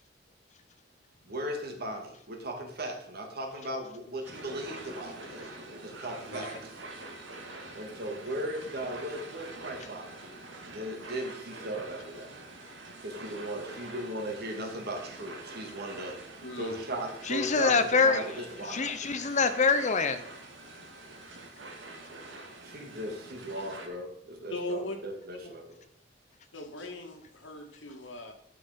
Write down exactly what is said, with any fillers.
Where is this body? We're talking facts. We're not talking about what you believe the Bible is. We're just talking facts. And so where is God? Where is, where is Christ body? Then, then he felt after that. Because he didn't want to, he didn't want to hear nothing about truth. He's one of the those shots. She's in that fairy. She, she's in that fairyland. She just, she's lost, bro. That's, that's so, what, that's so bringing her to. Uh,